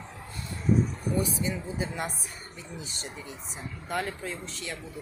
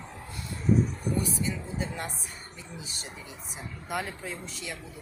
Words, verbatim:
Ось він буде в нас видніше, дивіться. Далі про його ще я буду